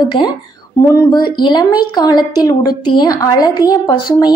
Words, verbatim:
முன்பு இளமை காலத்தில் உடுத்திய அழகிய பசுமையான